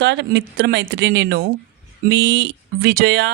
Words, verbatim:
नमस्कार मित्रमैत्रिणींनो, मी विजया